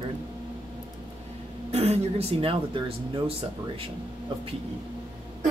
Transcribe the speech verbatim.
You're going to see now that there is no separation of P E.